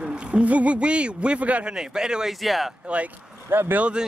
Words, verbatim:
We, we, we forgot her name. But anyways, yeah, like, that building